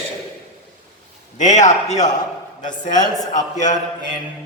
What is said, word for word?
They appear, the cells appear in